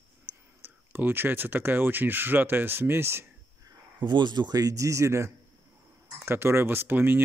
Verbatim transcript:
Получается такая очень сжатая смесь воздуха и дизеля, которая воспламеняет